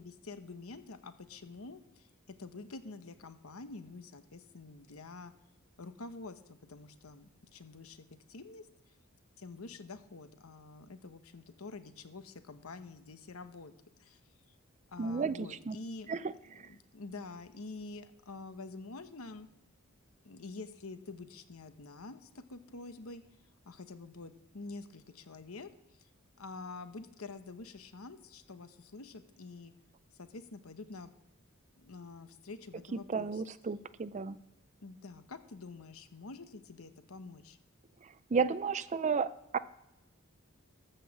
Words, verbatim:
Вести аргументы, а почему это выгодно для компании, ну и, соответственно, для руководства, потому что чем выше эффективность, тем выше доход. Это, в общем-то, то, ради чего все компании здесь и работают. Ну, логично. Вот. И, да, и, возможно, если ты будешь не одна с такой просьбой, а хотя бы будет несколько человек, будет гораздо выше шанс, что вас услышат и, соответственно, пойдут на, на встречу в этом вопросе. Какие-то уступки, да. Да, как ты думаешь, может ли тебе это помочь? Я думаю, что